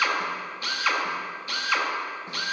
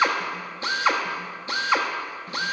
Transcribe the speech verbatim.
(no speech)